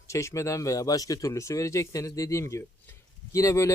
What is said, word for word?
çeşmeden veya başka türlü su verecekseniz dediğim gibi yine böyle